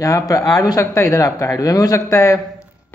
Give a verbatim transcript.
यहाँ पर आर भी हो सकता है, इधर आपका हाइड्रोजन भी हो सकता है।